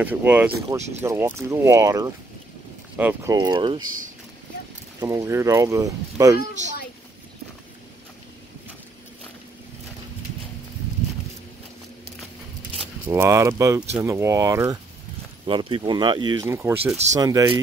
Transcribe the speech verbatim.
If it was, of course, she's got to walk through the water, of course. Yep. Come over here to all the boats. A lot of boats in the water. A lot of people not using them. Of course, it's Sunday